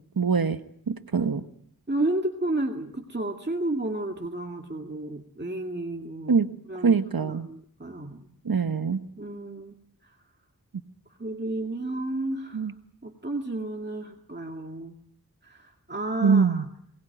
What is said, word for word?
뭐해, 핸드폰으로. 이거 핸드폰에, 그쵸. 친구 번호를 저장하죠. 뭐, 애인이, 뭐, 그니, 그니까. 그러니까요. 네. 음, 그러면, 어떤 질문을 할까요? 아, 음.